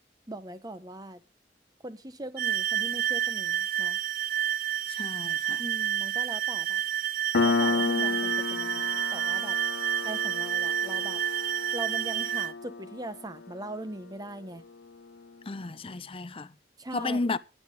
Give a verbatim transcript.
บอกไว้ก่อนว่าคนที่เชื่อก็มีคนที่ไม่เชื่อก็มีเนาะใช่ค่ะอืมมันก็แล้วแต่แบบแล้วแต่ว่ามุมมองคนจะเป็นยังไงแต่ว่าแบบไอของเราอะเราแบบเรามันยังหาจุดวิทยาศาสตร์มาเล่าเรื่องนี้ไม่ได้ไงอ่าใช่ใช่ค่ะใช่ก็เป็นแบบ